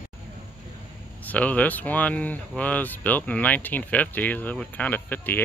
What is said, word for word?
So this one was built in the nineteen fifties. It would kind of fit the